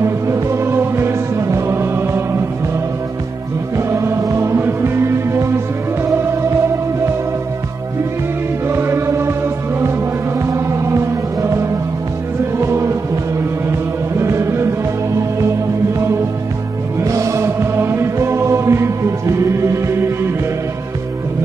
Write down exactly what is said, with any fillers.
Fuggire